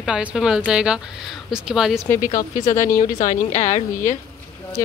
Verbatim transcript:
Price में मिल जाएगा। उसके बाद इसमें भी काफ़ी ज़्यादा न्यू डिज़ाइनिंग ऐड हुई है।